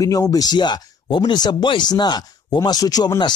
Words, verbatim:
pini omo besia omo ne se boys na wo ma switch omo na